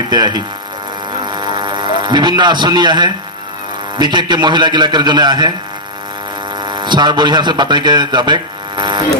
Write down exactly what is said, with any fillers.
আহি বিভিন্ন আঁচনি আহে বিশেষকে মহিলাগিলাকের জন্য আহে স্যার বঢ়িয়াছে পাতাইকে যাবে